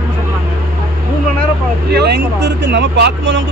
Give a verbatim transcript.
மூணு மணி நேரம் லெங்த் இருக்கு. நம்ம பார்க்கும்போது